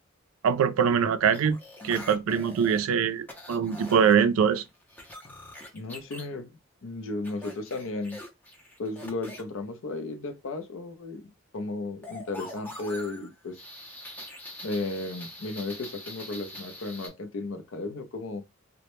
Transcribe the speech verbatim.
Ah, por, por lo menos acá que, que Pat Primo tuviese algún tipo de evento, es. No, sí, yo, nosotros también, pues lo encontramos fue ahí de paso, y como interesante, y pues eh, mi novia que está como relacionada con el marketing, mercadeo, fue como